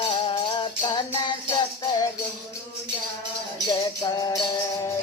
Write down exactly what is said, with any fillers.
कन सतगुरु याद कर।